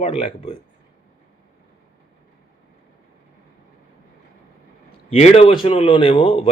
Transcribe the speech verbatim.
వాడలేకపోయింది. ఏడవ వచనంలోనేమో